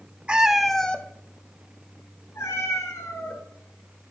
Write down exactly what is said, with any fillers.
(no speech)